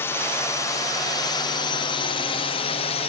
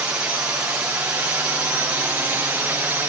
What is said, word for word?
(no speech)